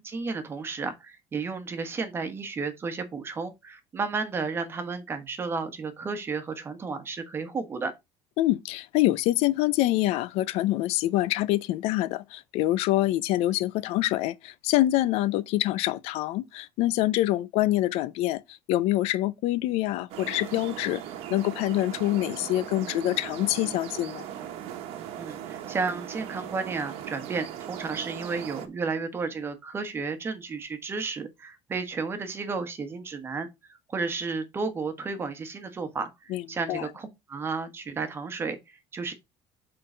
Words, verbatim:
经验的同时啊，也用这个现代医学做一些补充，慢慢的让他们感受到这个科学和传统啊是可以互补的。嗯，那有些健康建议啊，和传统的习惯差别挺大的。比如说，以前流行喝糖水，现在呢都提倡少糖。那像这种观念的转变，有没有什么规律呀，或者是标志，能够判断出哪些更值得长期相信呢？嗯，像健康观念啊转变，通常是因为有越来越多的这个科学证据去支持，被权威的机构写进指南，或者是多国推广一些新的做法，像这个明白。控糖啊取代糖水，就是